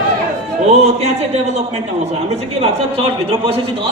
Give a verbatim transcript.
हो त्यहाँ चाहिँ डेभलपमेन्ट आउँछ। हाम्रो चाहिँ के भएको छ, चर्चभित्र पसेपछि